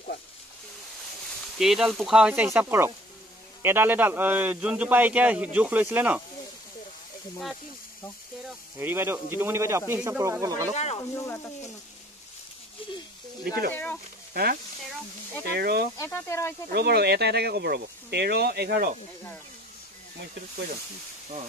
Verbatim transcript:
কেইডাল পোখা হৈছে হিচাপ কৰক এডাল এডাল যোনজোপা এতিয়া জোখ লৈছিলে ন হেৰি বাইদেউ জিতুমণি বাইদেউ আপুনি হিচাপ কৰক লগালক লিখিলো হা তেৰ এটা তেৰ হৈছে ৰ'ব ৰ'ব এটা এটাকে ক'ব ৰ'ব তেৰ এঘাৰ মই ইনষ্টিটিউট কৈ যাম